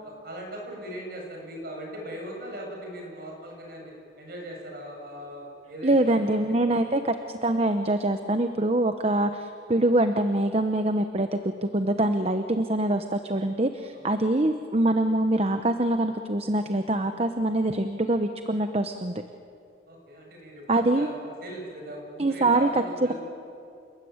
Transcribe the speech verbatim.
అలాంటప్పుడు మీరేం చేస్తారు? మీకు అవంటే భయమా? లేకపోతే మీరు నార్మల్‌గానే అది ఎంజాయ్ చేస్తారా? ఆహ్, ఏదైతే లేదండి. నేనైతే ఖచ్చితంగా ఎంజాయ్ చేస్తాను. ఇప్పుడు ఒక పిడుగు అంటే మేఘం, మేఘం ఎప్పుడైతే గుద్దుకుందో దాని లైటింగ్స్ అనేదొస్తది చూడండి. అది మనము మీరు ఆకాశంలో గనక చూసినట్లయితే ఆకాశం అనేది రెండుగా విచ్చుకున్నట్టొస్తుంది. ఓకే. అంటే నేనెప్పుడు అది అట్లా పరిశీలించలేదు. ఆ ముందుగా ఎలా ఈసారి ఖచ్చితంగా ఉంటదో